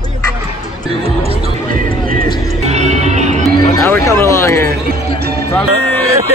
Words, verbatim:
How are we coming along here?